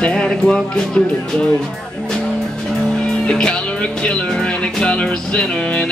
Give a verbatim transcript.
Static walking through the door. They call her a killer and they call her a sinner. And